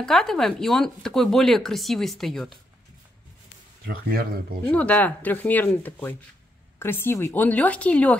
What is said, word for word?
Накатываем, и он такой более красивый встает. Трехмерный получается. Ну да, трехмерный такой. Красивый. Он легкий-легкий.